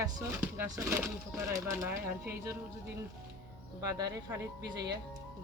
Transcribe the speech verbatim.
গাছও গাছও উপকার হয় বা নাই আর ফেজর যদি বাদারে ফানিত ভিজাইয়া